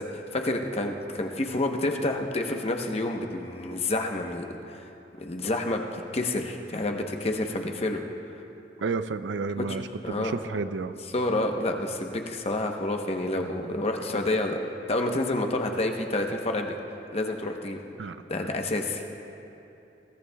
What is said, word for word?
فاكر كان كان في فروع بتفتح وبتقفل في نفس اليوم بت- من الزحمه من من الزحمه بتتكسر، في حاجات بتتكسر فبيقفلوا. ايوه فاهم، ايوه ايوه كنتش ما- كنت بشوف اه الحاجات دي اه. الصورة آه، لا بس البيك الصراحة خرافي يعني. لو لو رحت السعودية، انت أول ما تنزل المطار هتلاقي فيه ثلاثين فرع بيك، لازم تروح تجيب. آه. ده ده أساسي.